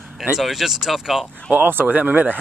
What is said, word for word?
And, and so it was just a tough call. Well, also with him, we made a